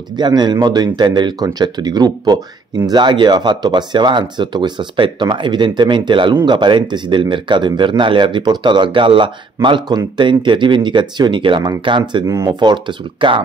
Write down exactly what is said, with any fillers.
quotidiana nel modo di intendere il concetto di gruppo. Inzaghi aveva fatto passi avanti sotto questo aspetto, ma evidentemente la lunga parentesi del mercato invernale ha riportato a galla malcontenti e rivendicazioni che la mancanza di un uomo forte sul campo